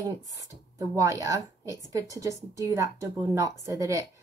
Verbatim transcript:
against the wire, it's good to just do that double knot so that it